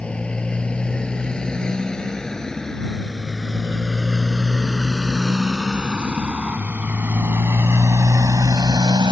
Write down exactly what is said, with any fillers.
(no speech)